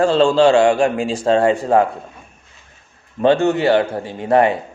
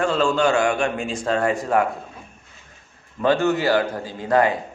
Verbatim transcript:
लौनरगा minister हाइब्स lucky मधुगी अर्थ नि मिनाय